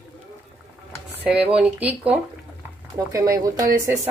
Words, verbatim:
Se ve bonitico. Lo que me gusta de ese